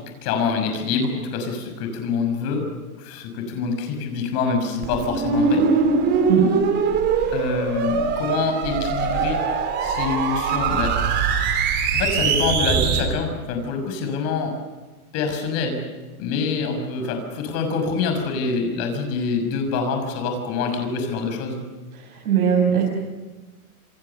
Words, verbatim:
clairement un équilibre, en tout cas c'est ce que tout le monde veut, ce que tout le monde crie publiquement, même si c'est pas forcément vrai. Euh, comment équilibrer ces émotions? Ben, en fait, ça dépend de la vie de chacun. Enfin, pour le coup, c'est vraiment personnel, mais on peut, enfin, faut trouver un compromis entre les, la vie des deux parents pour savoir comment équilibrer ce genre de choses. Mais euh,